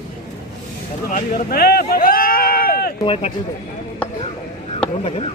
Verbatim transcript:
माझी करत नाही